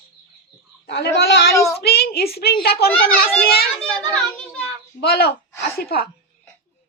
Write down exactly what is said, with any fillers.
তাহলে বলো আর স্প্রিং স্প্রিংটা কোন কোন মাছ নিয়ে বলো আসিফা